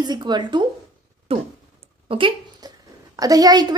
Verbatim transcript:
Is equal to to. Okay. आता ह्या equation